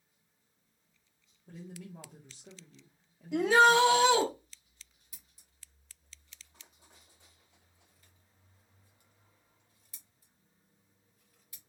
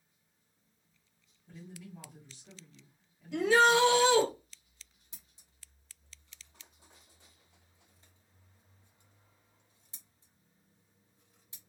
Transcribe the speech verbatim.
But in the meanwhile, they'll discover you. And no!